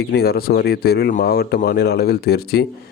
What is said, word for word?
Technique அரசு வாரிய தேர்வில் மாவட்ட மாநில அளவில் தேர்ச்சி.